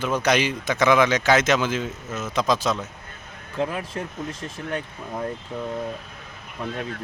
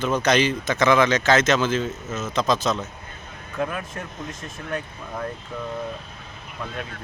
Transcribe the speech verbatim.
संदर्भात काही तक्रार आल्या, काय त्यामध्ये तपास चालू आहे? कराड शहर पोलीस स्टेशनला एक एक पंधरा वीस